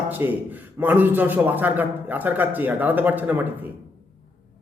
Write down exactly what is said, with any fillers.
মানুষজন সব আছাড় আছাড় খাচ্ছে আর দাঁড়াতে পারছে না মাটিতে।